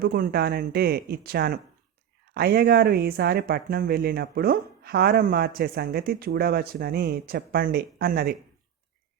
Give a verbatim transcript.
ఒప్పుకుంటానంటే ఇచ్చాను. అయ్యగారు ఈసారి పట్నం వెళ్ళినప్పుడు హారం మార్చే సంగతి చూడవచ్చునని చెప్పండి అన్నది.